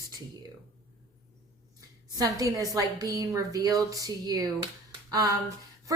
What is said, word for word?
to you. Something is like being revealed to you. Um,